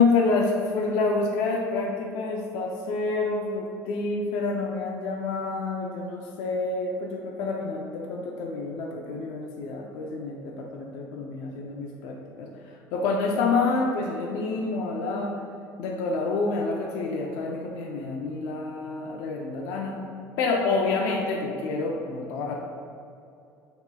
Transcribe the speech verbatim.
Pues la, pues la búsqueda de prácticas está cero, fructífera, no me han llamado, yo no sé, pues yo creo que a la final de pronto termino en la propia universidad, pues en el departamento de economía haciendo mis prácticas, lo cual no está mal, pues es lo mismo, ojalá dentro de la U me dan la flexibilidad académica que me da a mí la reverenda gana, pero obviamente yo quiero no trabajar.